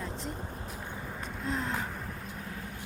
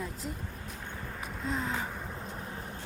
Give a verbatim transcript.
해야지.